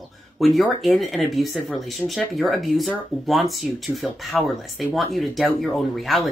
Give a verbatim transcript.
When you're in an abusive relationship, your abuser wants you to feel powerless. They want you to doubt your own reality.